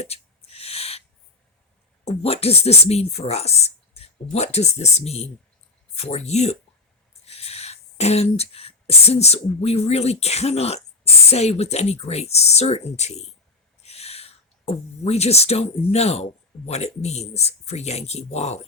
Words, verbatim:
it. What does this mean for us? What does this mean for you? And since we really cannot say with any great certainty, we just don't know what it means for Yankee Wally.